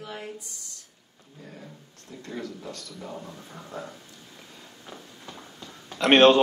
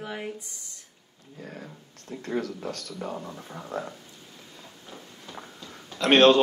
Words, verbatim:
Lights. Yeah, I think there is a dust to dawn on the front of that. I mean, those